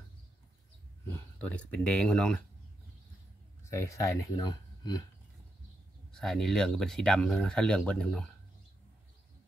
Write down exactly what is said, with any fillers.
ตัวนี้เป็นแดงพี่น้องนะใส่ใส่นี่พี่น้องใส่นี่เหลืองก็เป็นสีดำนะถ้าเหลืองเบิ้ลพี่น้อง